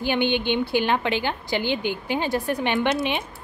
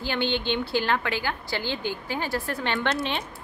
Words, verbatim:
ये हमें ये गेम खेलना पड़ेगा। चलिए देखते हैं। जैसे मेंबर ने